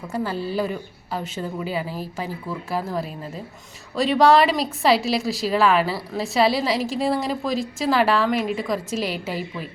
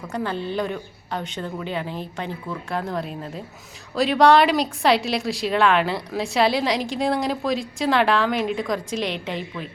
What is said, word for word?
ഒക്കെ നല്ലൊരു ഔഷധം കൂടിയാണ് ഈ പനിക്കൂർക്ക എന്ന് പറയുന്നത്. ഒരുപാട് മിക്സ് ആയിട്ടുള്ള കൃഷികളാണ് എന്ന് വെച്ചാൽ എനിക്കിത് അങ്ങനെ പൊരിച്ച് നടാൻ വേണ്ടിയിട്ട് കുറച്ച് ലേറ്റായി പോയി.